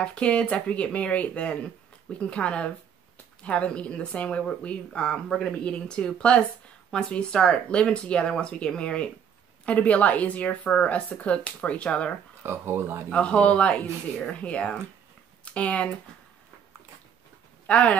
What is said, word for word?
have kids, after we get married, then we can kind of have them eating the same way we're, we, um, we're going to be eating too. Plus, once we start living together, once we get married, it'll be a lot easier for us to cook for each other. A whole lot easier. A whole lot easier, yeah. And I don't